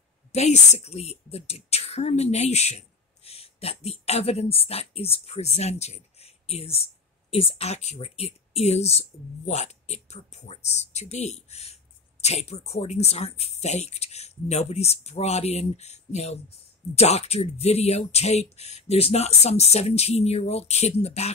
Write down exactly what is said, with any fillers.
basically the determination that the evidence that is presented is, is accurate. It is what it purports to be. Tape recordings aren't faked. Nobody's brought in, you know, doctored videotape. There's not some seventeen-year-old kid in the back